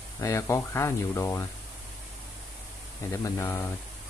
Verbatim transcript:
Đây có khá là nhiều đồ này. Để mình uh,